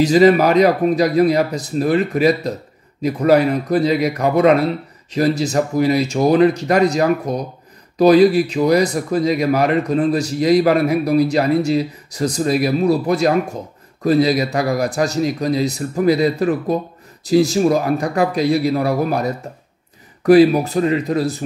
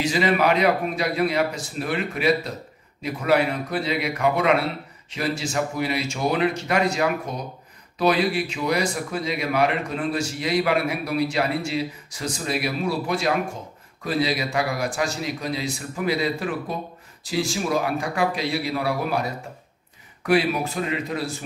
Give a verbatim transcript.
이전에 마리아 공작 영예 앞에서 늘 그랬듯 니콜라이는 그녀에게 가보라는 현지사 부인의 조언을 기다리지 않고 또 여기 교회에서 그녀에게 말을 거는 것이 예의 바른 행동인지 아닌지 스스로에게 물어보지 않고 그녀에게 다가가 자신이 그녀의 슬픔에 대해 들었고 진심으로 안타깝게 여기노라고 말했다. 그의 목소리를 들은 순간